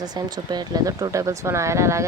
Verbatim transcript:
Sign చూపించట్లేదు. Two tables one oil అలాగే